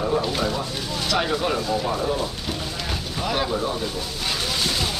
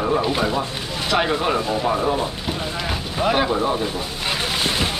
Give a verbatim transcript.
嗰個好貴喎，齋嘅嗰個兩磅八兩啊嘛，三倍嗰個幾磅。